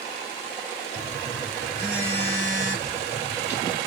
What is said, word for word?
(no speech)